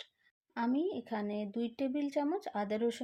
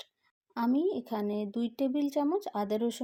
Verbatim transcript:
আমি এখানে দুই টেবিল চামচ আদা রসুন